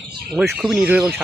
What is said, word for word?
মহিষ খুবই নিরীহ এবং